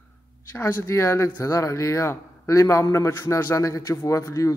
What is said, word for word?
شي حاجه ديالك تهضر عليا اللي ما عمرنا ما شفناها رجعنا كنشوفوها في اليوتيوب.